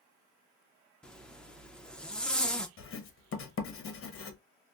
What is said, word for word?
(no speech)